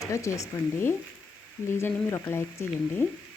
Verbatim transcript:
చేసుకోండి. ప్లీజ్ అండి మీరు ఒక లైక్ చేయండి.